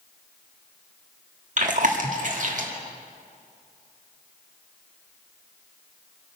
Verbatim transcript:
(no speech)